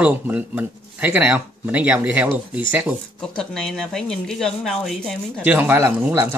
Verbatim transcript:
luôn. Mình mình thấy cái này không? Mình đánh dòng đi theo luôn, đi xét luôn. Cục thịt này là phải nhìn cái gân đâu thì đi theo miếng thịt. Chứ không phải là mình muốn làm sao